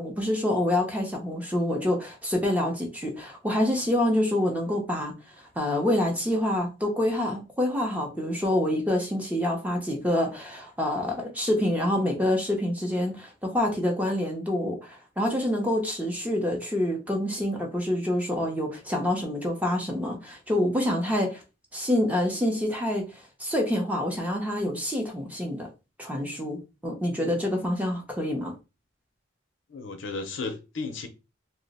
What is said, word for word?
我不是说、哦、我要开小红书我就随便聊几句，我还是希望就是我能够把呃未来计划都规划规划好，比如说我一个星期要发几个呃视频，然后每个视频之间的话题的关联度，然后就是能够持续的去更新，而不是就是说哦有想到什么就发什么，就我不想太信呃信息太碎片化，我想要它有系统性的传输。嗯，你觉得这个方向可以吗？我觉得是定期